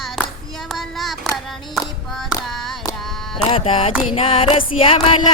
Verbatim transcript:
રસિયાવાલા પરણી પધાર્યા રાધાજીના રસિયાવાલા